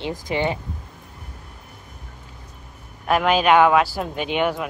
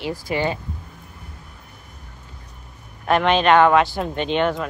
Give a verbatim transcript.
used to it. I might uh, watch some videos when